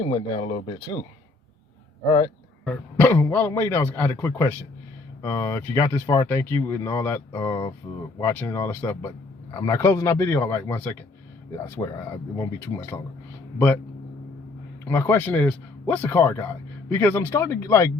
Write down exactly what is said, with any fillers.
It went down a little bit too. All right. All right. While I'm waiting, I had a quick question. Uh, if you got this far, thank you and all that uh, for watching and all that stuff. But I'm not closing our video. Like one second. Yeah, I swear I, it won't be too much longer. But my question is, what's the car guy? Because I'm starting to like